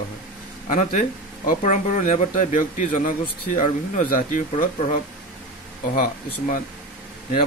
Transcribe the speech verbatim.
আনহাতে অপৰম্পৰা নিৰাপত্তাই ব্যক্তি জনগোষ্ঠী আৰু বিভিন্ন জাতিৰ ওপৰত প্ৰভাৱ অহা কিছুমান